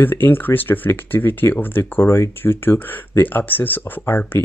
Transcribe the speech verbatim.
with increased reflectivity of the choroid due to the absence of R P